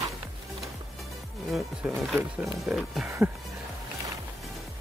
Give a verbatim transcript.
Se va a meter, se va a meter.